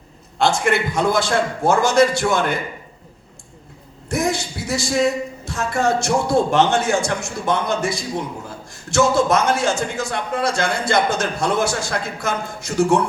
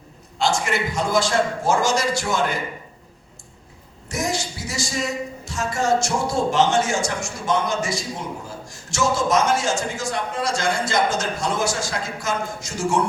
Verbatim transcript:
আজকের এই ভালোবাসার বরবাদের জোয়ারে দেশ বিদেশে থাকা যত বাঙালি আছে, আমি শুধু বাংলাদেশি বলবো না, যত বাঙালি আছে, বিকজ আপনারা জানেন যে আপনাদের ভালোবাসার শাকিব খান শুধু